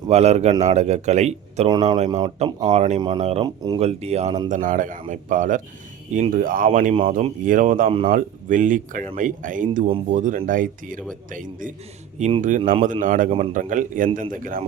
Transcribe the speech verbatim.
வளர்க நாடகக்கலை. திருவண்ணாமலை மாவட்டம் ஆரணி மாநகரம் உங்கள் டி ஆனந்த நாடக அமைப்பாளர். இன்று ஆவணி மாதம் இருபதாம் நாள் வெள்ளிக்கிழமை ஐந்து ஒம்பது ரெண்டாயிரத்தி இருபத்தைந்து. இன்று நமது நாடக மன்றங்கள் எந்தெந்த கிராம